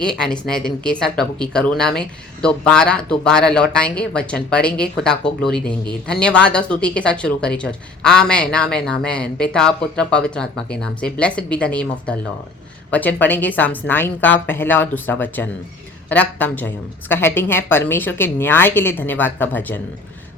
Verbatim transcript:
एनिस नईद्दीन के साथ प्रभु की करुणा में दोबारा दोबारा लौट आएंगे, वचन पढ़ेंगे, खुदा को ग्लोरी देंगे। धन्यवाद और स्तुति के साथ शुरू करें चर्च। आमेन आमेन आमेन। पिता पुत्र पवित्र आत्मा के नाम से। Blessed be the name of the Lord. वचन पढ़ेंगे साम्स नाइन का पहला और दूसरा वचन। रक्तम जयम, इसका हेडिंग है परमेश्वर के न्याय के लिए धन्यवाद का भजन।